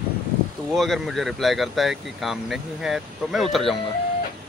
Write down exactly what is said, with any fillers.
तो वो अगर मुझे रिप्लाई करता है कि काम नहीं है तो मैं उतर जाऊँगा।